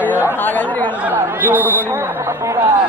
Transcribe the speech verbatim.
ಹಾಗಾದ್ರೆ